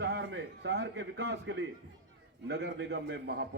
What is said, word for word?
शहर में शहर के विकास के लिए नगर निगम में महापौर